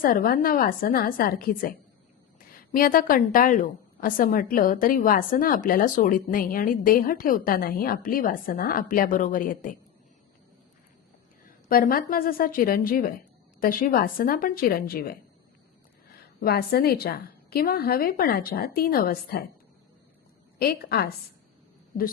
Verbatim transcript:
सर्वांना वासना सारखीच आहे. मी आता कंटाळलो असं म्हटलं तरी वासना आपल्याला सोडित नाही आणि देह ठेवतानाही आपली वासना आपल्याबरोबर येते. परमात्मा जसा चिरंजीव आहे तशी वासना पण चिरंजीव आहे. वासनेच्या किंवा हवेपणाच्या तीन अवस्था आहेत. एक आस,